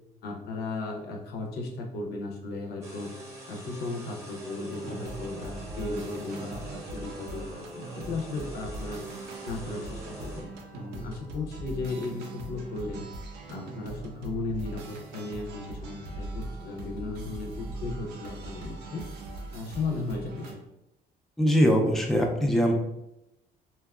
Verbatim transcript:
আপনারা আ খাওয়ার চেষ্টা করবেন আসলে হয়তো আ সুষম খাদ্যগুলো যেগুলো হয়তো আ তেল বলুন বা চিনি বলুন, এগুলো আসলে আপনারা না করার চেষ্টা করবেন। এবং আশা করছি যে এই বিষয়গুলো করলে আপনারা আসলে ভ্রমণের নিরাপত্তা নিয়ে আপনি যে সমস্যাটায় ভুগছিলেন, বিভিন্ন ধরনের উদ্বেগ হচ্ছিল আপনার মধ্যে, আ সমাধান হয়ে যাবে। জি, অবশ্যই। আপনি যে আম